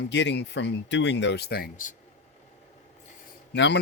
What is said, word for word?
getting from doing those things. Now I'm going